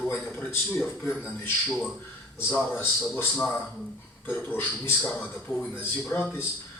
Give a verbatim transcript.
Працює, впевнений, що зараз обласна, перепрошую, міська рада повинна зібратись,